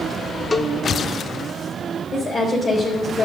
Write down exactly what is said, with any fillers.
His agitation was